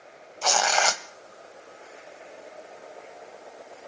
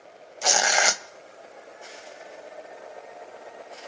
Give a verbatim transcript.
(no speech)